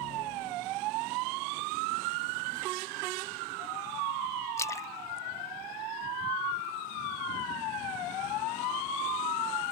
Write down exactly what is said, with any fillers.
(no speech)